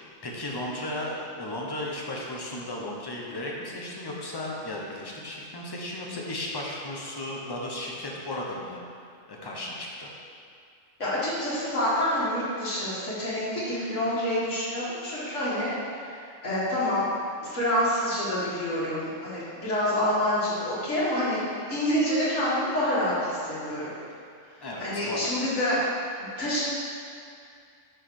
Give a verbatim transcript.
Peki Londra, Londra iş başvurusunda Londra'yı bilerek mi seçtin yoksa ya Birleşik şirket mi seçtin yoksa iş başvurusu, daha doğrusu şirket orada mı e, karşına çıktı? Ya açıkçası zaten hani yurt dışı seçenekli ilk Londra'yı düşünüyordum çünkü hani e, tamam Fransızca da biliyorum, hani biraz Almanca da okey ama hani İngilizce'de kendimi daha rahat hissediyorum. Evet, hani doğru. Şimdi de taşı